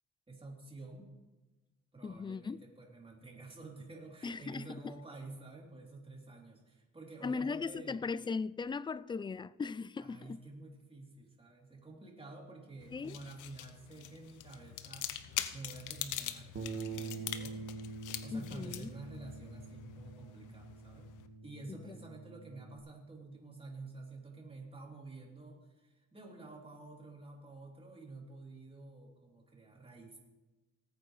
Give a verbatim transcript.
esa opción, probablemente Ujú. pues me mantenga soltero en ese nuevo país, ¿sabes? Por esos tres años. Porque A menos de que se te obviamente, presente una oportunidad. ay, es que es muy difícil, ¿sabes? Es complicado porque como a ¿Sí? la final sé que en mi cabeza me voy a terminar yendo, o sea, establecer Ujú. una relación así es un poco complicado, ¿sabes? Y eso es Ya. precisamente lo que me ha pasado estos últimos años, o sea, siento que me he estado moviendo de un lado para otro, de un lado para otro y no he podido como crear raíces.